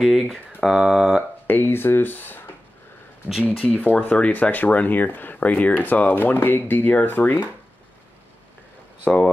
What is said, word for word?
gig, uh, Asus G T four thirty. It's actually run here, right here. It's a uh, one gig D D R three. So. Uh,